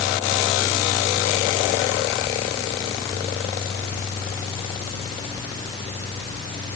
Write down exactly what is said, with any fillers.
(no speech)